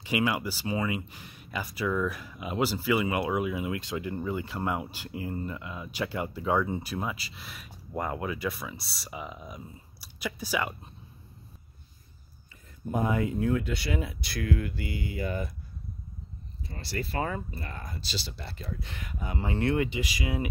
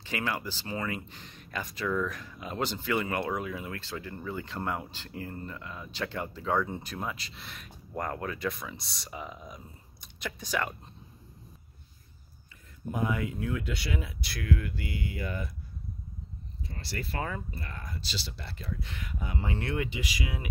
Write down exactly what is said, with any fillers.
came out this morning after I uh, wasn't feeling well earlier in the week, so I didn't really come out and uh, check out the garden too much. Wow, what a difference. Um, check this out. My new addition to the, uh, can I say farm? Nah, it's just a backyard. Uh, my new addition